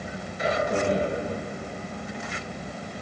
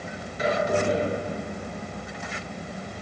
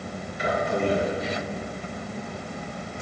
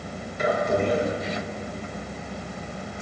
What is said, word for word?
Got it.